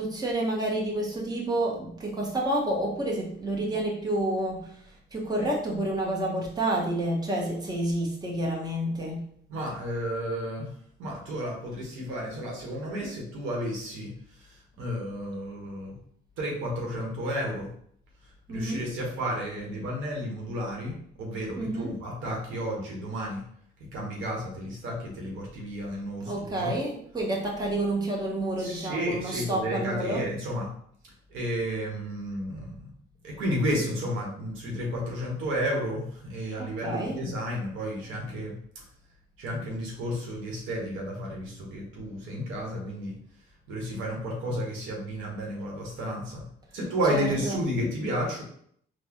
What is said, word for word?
soluzione magari di questo tipo che costa poco, oppure se lo ritieni più, più corretto, pure una cosa portatile, cioè se, se esiste chiaramente. Ma, eh, ma tu la potresti fare, insomma, secondo me se tu avessi eh, trecento-quattrocento euro riusciresti a fare dei pannelli modulari, ovvero che tu Mhm. attacchi oggi e domani che cambi casa, te li stacchi e te li porti via nel nuovo studio. Ok, quindi attaccati con un chiodo al muro, diciamo, Sì, uno sì, con stop delle al catene, muro. insomma. Ehm, E, quindi questo, insomma, sui trecento-quattrocento euro e a livello di Ok. design, poi c'è anche, c'è anche un discorso di estetica da fare, visto che tu sei in casa, quindi dovresti fare un qualcosa che si abbina bene con la tua stanza. Se tu hai dei Certo. tessuti che ti piacciono,